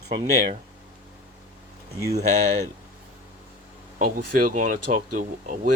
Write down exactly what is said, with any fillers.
from there, you had Uncle Phil going to talk to Will.